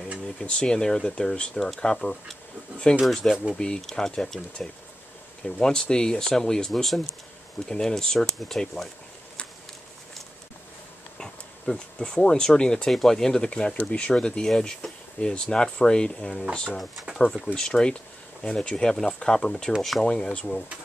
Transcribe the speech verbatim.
And you can see in there that there's there are copper fingers that will be contacting the tape. Okay, once the assembly is loosened, we can then insert the tape light. Before inserting the tape light into the connector, be sure that the edge is not frayed and is uh, perfectly straight, and that you have enough copper material showing, as we'll